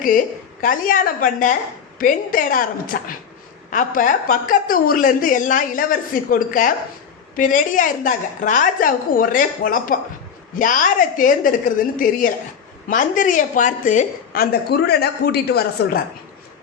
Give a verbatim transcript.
கல்யாணம் பண்ண பெண் தேட ஆரம்பித்தான். அப்போ பக்கத்து ஊர்லேருந்து எல்லாம் இளவரசி கொடுக்க ரெடியாக இருந்தாங்க. ராஜாவுக்கு ஒரே குழப்பம், யாரை தேர்ந்தெடுக்கிறதுன்னு தெரியலை. மந்திரியை பார்த்து அந்த குருடனை கூட்டிகிட்டு வர சொல்கிறார்.